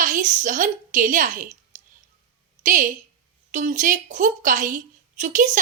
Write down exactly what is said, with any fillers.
काही सहन केले आहे ते तुमचे खूप काही चुकीचे